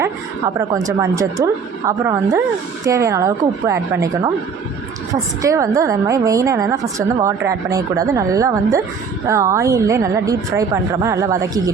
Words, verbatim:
அப்புறம் கொஞ்சம் மஞ்சத்தூள், அப்புறம் வந்து தேவையான அளவுக்கு உப்பு ஆட் பண்ணிக்கணும். ஃபஸ்ட்டே வந்து அதே மாதிரி மெயினாக என்னென்னா ஃபஸ்ட் வந்து வாட்டர் ஆட் பண்ணிக்கக்கூடாது. நல்லா வந்து ஆயிலே நல்லா டீப் ஃப்ரை பண்ணுற மாதிரி நல்லா வதக்கிக்கிட்டு